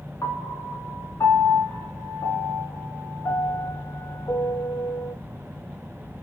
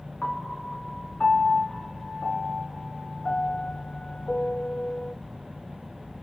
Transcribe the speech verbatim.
(no speech)